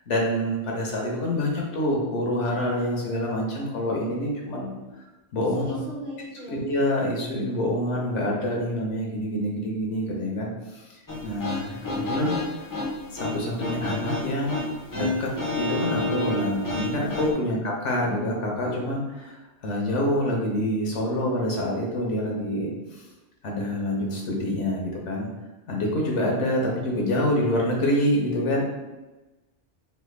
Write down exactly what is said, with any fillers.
Dan pada saat itu kan banyak tuh huru-hara yang segala macam kalau ini nih cuman bohongan, Isu-isu kayak gitu isu ya? iya, isu ini bohongan, nggak ada nih namanya gini gini gini gini katanya kan. Nah, kebetulan satu-satunya anak yang deket itu kan aku. Nah, ini kan aku punya kakak juga, kakak cuman, eee, jauh lagi di Solo pada saat itu, dia lagi ada lanjut studinya gitu kan. Adikku juga ada, tapi juga jauh di luar negeri gitu kan.